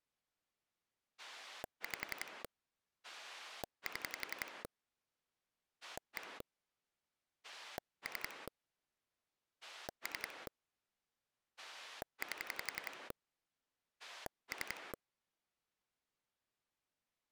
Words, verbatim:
(no speech)